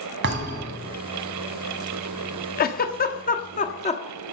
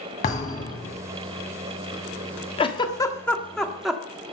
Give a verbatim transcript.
(no speech)